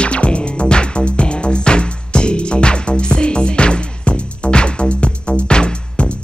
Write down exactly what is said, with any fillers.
(no speech)